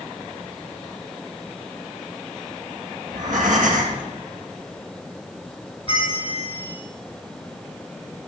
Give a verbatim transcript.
(no speech)